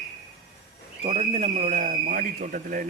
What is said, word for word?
தொடர்ந்து நம்மளோட மாடி தோட்டத்தில்